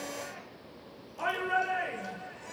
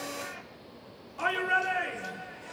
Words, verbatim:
(no speech)